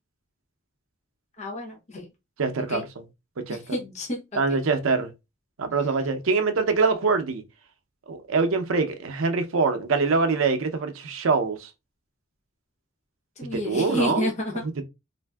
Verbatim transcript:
Ah, bueno. Chester Ok. Carlson. Fue Chester. Grande Ok. Chester. Aplauso para Chester. ¿Quién inventó el teclado QWERTY? Eugen Frick, Henry Ford, Galileo Galilei, Christopher Scholz. Es que tú, ¿no?